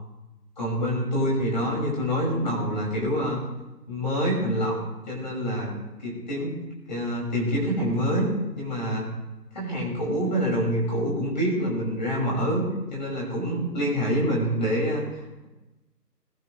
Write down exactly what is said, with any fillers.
Còn bên tôi thì nó như tôi nói lúc đầu là kiểu ờ, mới thành lập, cho nên là ki- tìm ờ, tìm kiếm khách hàng mới, nhưng mà khách hàng cũ với lại đồng nghiệp cũ cũng biết là mình ra mở, cho nên là cũng liên hệ với mình để